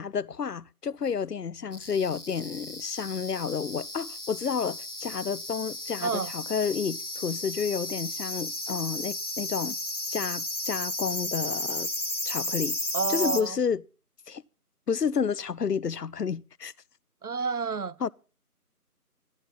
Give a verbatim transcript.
的话就会有点像是有点香料的味啊，我知道了，假的东假的巧克力吐司就有点像呃那那种加加工的巧克力，哦、就是不是不是真的巧克力的巧克力。嗯，好，